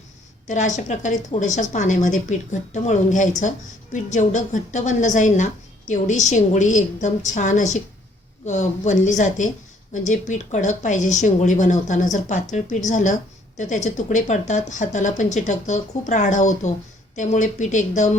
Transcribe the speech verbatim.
तर अशा प्रकारे थोड्याशाच पाण्यामध्ये पीठ घट्ट मळून घ्यायचं. पीठ जेवढं घट्ट बनलं जाईल ना तेवढी शेंगुळी एकदम छान अशी बनली जाते. म्हणजे पीठ कडक पाहिजे शेंगुळी बनवताना. जर पातळ पीठ झालं तर त्याचे तुकडे पडतात, हाताला पण चिटकतं, खूप राडा होतो. त्यामुळे पीठ एकदम